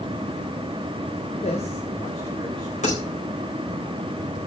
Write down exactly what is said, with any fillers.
Yes.